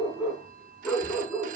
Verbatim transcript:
(no speech)